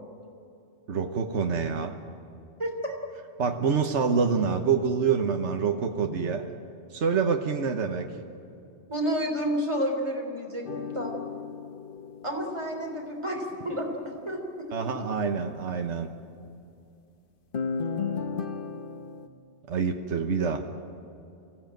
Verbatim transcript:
Rokoko ne ya? Bak bunu salladın ha. Google'lıyorum hemen rokoko diye. Söyle bakayım ne demek? Bunu uydurmuş olabilirim diyecektim tam. Ama sen yine de bir baksana. Aha aynen aynen. Ayıptır bir daha.